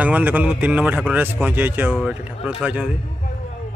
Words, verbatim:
साग मैंने देखो तीन नंबर ठाकुर आसी पहुँची ठाकुर थुआई।